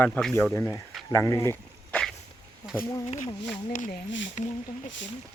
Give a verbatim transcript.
บ้านพักเดียวได้ไหมหลังเล็กๆ ม่วงหรือหลังแดงๆหมักม่วงต้องไปเก็บ